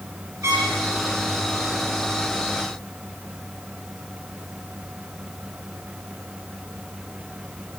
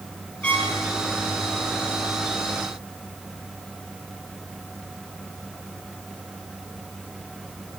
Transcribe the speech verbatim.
(no speech)